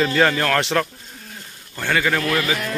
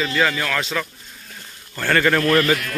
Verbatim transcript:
مية مية وعشرة، وحنا كنمولا